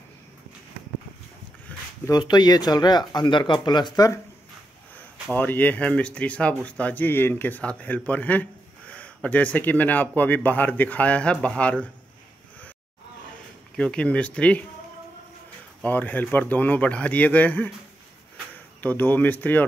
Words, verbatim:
दोस्तों ये चल रहा है अंदर का प्लास्टर, और ये है मिस्त्री साहब उस्ताद जी, ये इनके साथ हेल्पर हैं। और जैसे कि मैंने आपको अभी बाहर दिखाया है, बाहर क्योंकि मिस्त्री और हेल्पर दोनों बढ़ा दिए गए हैं, तो दो मिस्त्री और